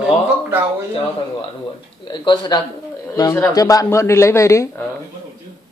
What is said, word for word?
Vứt đâu cho thằng ngoại luôn. Có xe đạp. Vâng, cho bạn mượn đi lấy về đi. À.